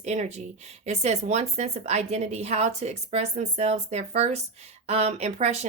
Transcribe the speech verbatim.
energy. It says one sense of identity, how to express themselves. Their first um, impression